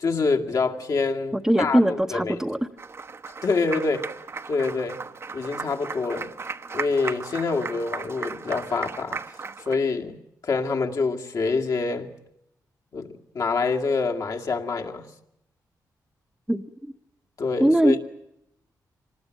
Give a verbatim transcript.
就是比较偏我觉得也大变得都差不多了。对对对对对对，已经差不多了。因为现在我觉得网络也比较发达，所以可能他们就学一些，拿来这个马来西亚卖嘛。嗯，对，所以